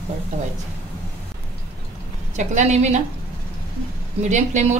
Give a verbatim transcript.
परतवायचं. चकल्या नेहमी ना मीडियम फ्लेमवर